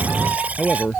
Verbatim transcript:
However,